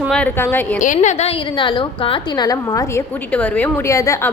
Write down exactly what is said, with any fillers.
இருக்காங்க. என்னதான் இருந்தாலும் கார்த்தினால மாரியை கூட்டிட்டு வரவே முடியாது.